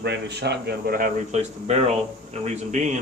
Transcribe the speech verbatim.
brand new shotgun, but I had to replace the barrel, and reason being